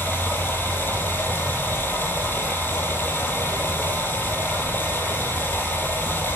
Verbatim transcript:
(no speech)